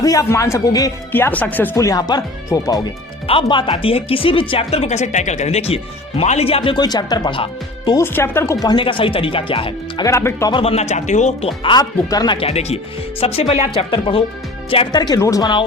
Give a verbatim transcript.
तभी आप मान सकोगे कि आप सक्सेसफुल यहाँ पर हो पाओगे। अब बात आती है किसी भी चैप्टर को कैसे टैकल करें। देखिए, मान लीजिए आपने कोई चैप्टर पढ़ा, तो उस चैप्टर को पढ़ने का सही तरीका क्या है। अगर आप एक टॉपर बनना चाहते हो तो आपको करना क्या है, देखिए सबसे पहले आप चैप्टर पढ़ो, चैप्टर के नोट्स बनाओ,